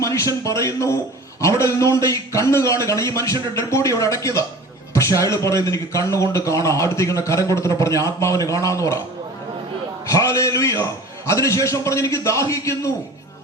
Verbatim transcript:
മനുഷ്യൻ പറയുന്നു അവിടെ നിന്നുകൊണ്ട് ഈ കണ്ണ് കാണുകയാണ്, ഈ മനുഷ്യന്റെ ഡെഡ് ബോഡി അവിടെ അടക്കിയതാ. പക്ഷെ അയാൾ പറയുന്നത് എനിക്ക് കണ്ണുകൊണ്ട് കാണാം. അടുത്തിങ്ങനെ കരം കൊടുത്തിട്ട് പറഞ്ഞ ആത്മാവിനെ കാണാന്ന് പറ. ഹല്ലേലൂയ. അതിനുശേഷം പറഞ്ഞു എനിക്ക് ദാഹിക്കുന്നു.